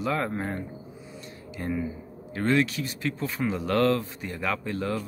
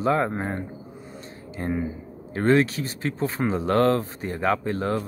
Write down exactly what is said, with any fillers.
a lot, man. And it really keeps people from the love, the agape love